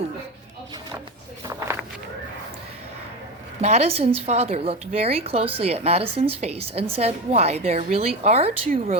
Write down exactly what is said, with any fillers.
Madison's father looked very closely at Madison's face and said, "Why, there really are two roses."